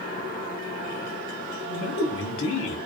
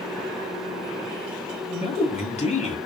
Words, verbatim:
No, indeed.